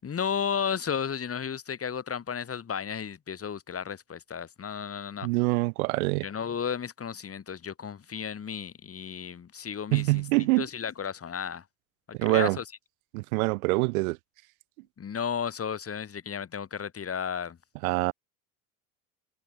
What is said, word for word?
No, Soso, yo no soy usted que hago trampa en esas vainas y empiezo a buscar las respuestas. No, no, no, no, no. No, ¿cuál es? Yo no dudo de mis conocimientos, yo confío en mí y sigo mis instintos y la corazonada. Para que veas, Bueno, Sosito. bueno, pregúntese. No, Soso, debe decir que ya me tengo que retirar. Ah,